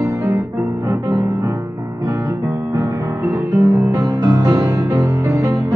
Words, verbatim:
(no speech)